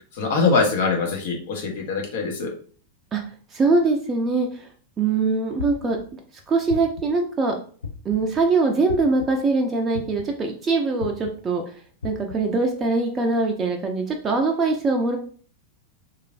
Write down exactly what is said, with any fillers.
そのアドバイスがあれば、ぜひ教えていただきたいです。あ、そうですね。うーん、なんか少しだけなんか、うん、作業を全部任せるんじゃないけど、ちょっと一部をちょっと、なんかこれどうしたらいいかなみたいな感じで、ちょっとアドバイスをもら